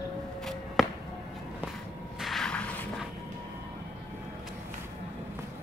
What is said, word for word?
(no speech)